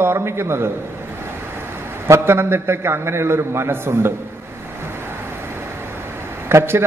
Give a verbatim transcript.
ഓർമ്മിക്കുന്നത് പത്തനംതിട്ടയ്ക്ക് അങ്ങനെയുള്ളൊരു മനസ്സുണ്ട്. കക്ഷി